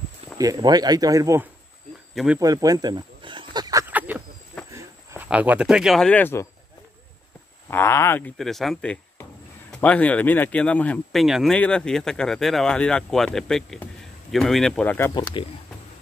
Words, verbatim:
Ahí te vas a ir vos. Yo me voy por el puente, ¿no? ¿A Guatepeque va a salir esto? Ah, qué interesante. Vale, señores, miren, aquí andamos en Peñas Negras y esta carretera va a salir a Coatepeque. Yo me vine por acá porque